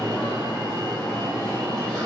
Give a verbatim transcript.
(no speech)